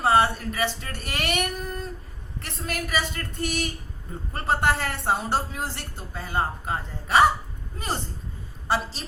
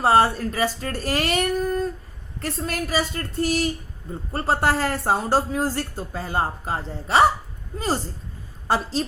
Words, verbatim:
was interested in, किस में interested थी? बिल्कुल पता है, साउंड ऑफ म्यूजिक, तो पहला आपका आ जाएगा म्यूजिक। अब ई